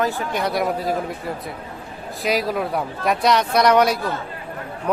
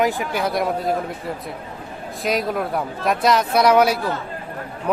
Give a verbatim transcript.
পঁয়ষট্টি হাজারের মধ্যে যেগুলো বিক্রি হচ্ছে সেইগুলোর দাম। চাচা আসসালামু আলাইকুম।